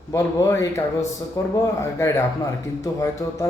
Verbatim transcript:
বলবো এই কাগজ করব, গাড়িটা আপনার, কিন্তু হয়তো তার